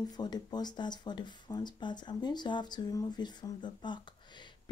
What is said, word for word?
for the bust out for the front part, I'm going to have to remove it from the back.